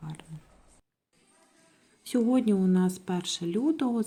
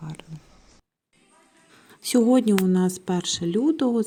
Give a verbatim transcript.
Гарно. Сьогодні у нас перше лютого.